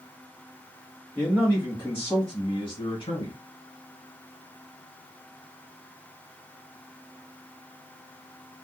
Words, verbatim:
He had not even consulted me as their attorney.